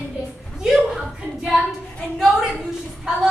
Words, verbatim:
You have condemned and noted Lucius Pella